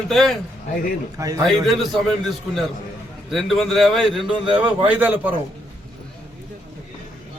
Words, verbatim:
అంటే ఐదేళ్ళు సమయం తీసుకున్నారు. రెండు వందల యాభై రెండు వందల యాభై వాయిదాల పరం